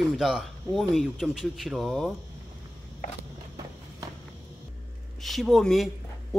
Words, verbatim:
입니다. 오미 육 점 칠 킬로그램, 십오미